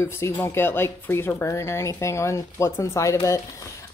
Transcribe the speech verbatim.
so you won't get like freeze or burn or anything on what's inside of it.